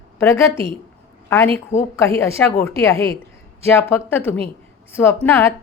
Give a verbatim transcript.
प्रगती आणि खूप काही अशा गोष्टी आहेत ज्या फक्त तुम्ही स्वप्नात